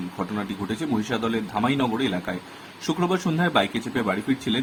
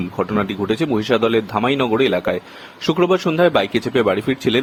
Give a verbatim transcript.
ঘটনাটি ঘটেছে মহিষাদলের ধামাইনগর এলাকায়। শুক্রবার সন্ধ্যায় বাইকে চেপে বাড়ি ফিরছিলেন